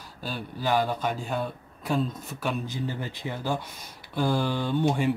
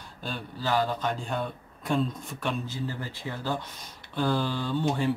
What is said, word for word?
لا رقع عليها كنفكر نجي نباتي هذا مهم